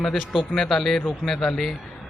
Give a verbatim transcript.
मध्ये टोकण्यात आले, रोखण्यात आले।